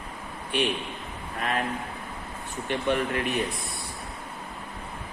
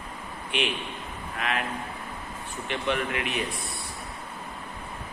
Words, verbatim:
A and suitable radius